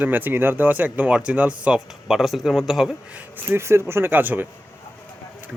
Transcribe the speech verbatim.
Matching inner দেওয়া আছে, একদম অরিজিনাল সফট বাটার সিল্কের মধ্যে হবে। স্লিভসের পোর্শনে কাজ হবে।